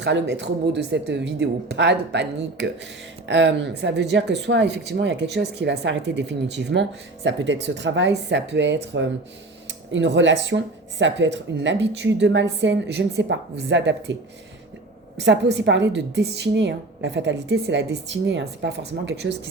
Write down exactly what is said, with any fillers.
sera le maître mot de cette vidéo. Pas de panique. Euh, ça veut dire que soit effectivement il y a quelque chose qui va s'arrêter définitivement. Ça peut être ce travail, ça peut être euh, une relation, ça peut être une habitude malsaine, je ne sais pas, vous adaptez. Ça peut aussi parler de destinée. Hein. La fatalité, c'est la destinée. Hein. Ce n'est pas forcément quelque chose qui